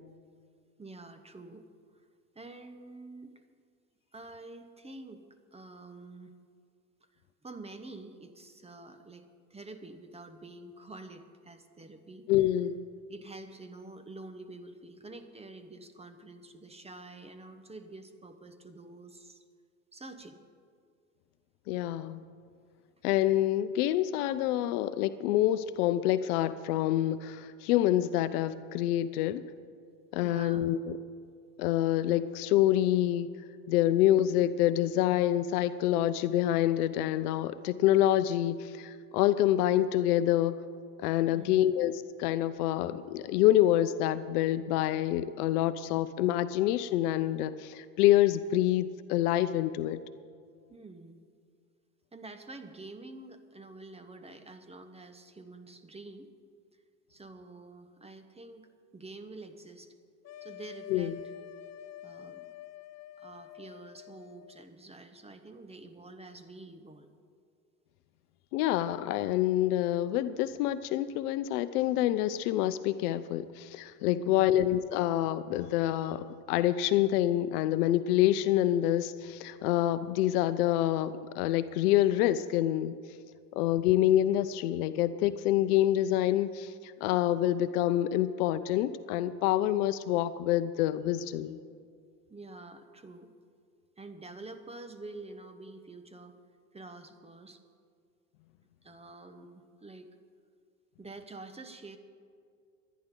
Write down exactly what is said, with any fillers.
Yeah, true. And I think um, for many, it's uh, like therapy without being called it as therapy. Mm, It helps, you know, lonely people feel connected. It gives confidence to the shy, and also it gives purpose to those searching. yeah. And games are the like most complex art from humans that have created, Yeah. and uh, like story, their music, their design, psychology behind it, and the technology all combined together. And a game is kind of a universe that built by uh, lots of imagination, and uh, players breathe a life into it. Hmm. And that's why gaming, you know, will never die as long as humans dream. So I think game will exist. So they reflect Hmm. uh, our fears, hopes, and desires. So I think they evolve as we evolve. Yeah, I- and uh, with this much influence, I think the industry must be careful. Like violence, uh, the the addiction thing, and the manipulation in this, uh, these are the uh, like real risk in uh, gaming industry. Like ethics in game design uh, will become important, and power must walk with uh, wisdom. Yeah, true. And developers will, you know, be future philosophers. Um, like their choices shape